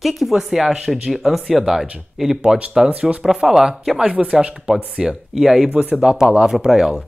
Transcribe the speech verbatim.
que, que você acha de ansiedade? Ele pode estar ansioso para falar. O que mais você acha que pode ser? E aí você dá a palavra para ela.